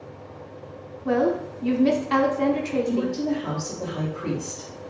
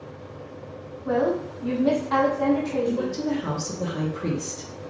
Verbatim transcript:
Well, you've missed Alexander Tracy. He went to the house of the high priest.